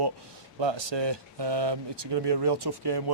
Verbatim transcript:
But like I say, um, it's going to be a real tough game.